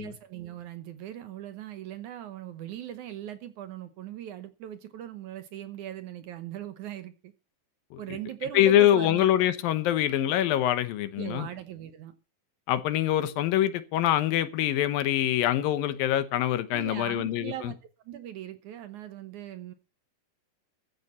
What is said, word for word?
சரியா சொன்னீங்க. ஒரு அஞ்சு பேரு அவ்வளோதான். இல்லன்னா அவன வெளியில தான் எல்லாத்தையும் பண்ணணும். கொண்டு போய் அடுப்புல வச்சு கூட நம்மளால செய்ய முடியாதுன்னு நெனைக்கிறேன். அந்த அளவுக்கு தான் இருக்கு. ஒரு புரியுது. ரெண்டு இப்ப பேர் உள்ள இது போயிட்டு வரலாம். உங்களுடைய சொந்த வீடுங்களா? இல்ல வாடகை இல்ல வீடுங்களா? வாடகை வீடு தான். அப்ப நீங்க ஒரு சொந்த வீட்டுக்கு போனா, அங்க எப்படி இதே மாரி அங்க உங்களுக்கு ஏதாவது கனவு இருக்கா? இல்ல இந்த மாரி வந்து இது அங்கலாம் ப வந்து சொந்த வீடு இருக்கு. ஆனா அது வந்து